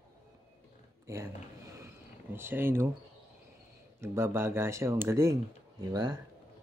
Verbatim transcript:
Ayan. Ayan siya, no? Nagbabaga siya. Ang galing. Di ba?